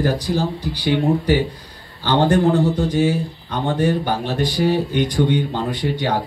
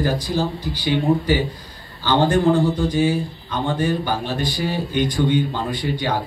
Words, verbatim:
যাচ্ছিলাম ঠিক সেই মুহূর্তে আমাদের মনে হতো যে আমাদের বাংলাদেশে এই ছবির মানুষের যে